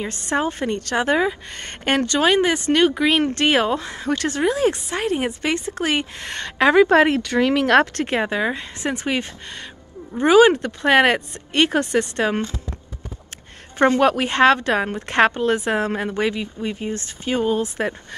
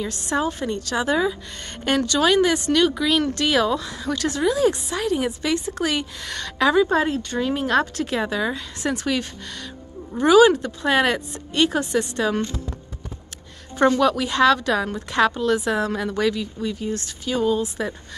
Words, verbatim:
yourself and each other and join this new Green Deal, which is really exciting. It's basically everybody dreaming up together since we've ruined the planet's ecosystem from what we have done with capitalism and the way we've, we've used fuels that